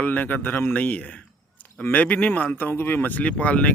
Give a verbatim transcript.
पालने का धर्म नहीं है। मैं भी नहीं मानता हूँ कि भाई मछली पालने